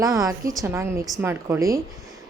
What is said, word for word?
ಎಲ್ಲ ಹಾಕಿ ಚೆನ್ನಾಗಿ ಮಿಕ್ಸ್ ಮಾಡ್ಕೊಳ್ಳಿ.